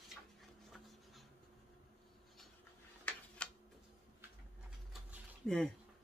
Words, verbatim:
네.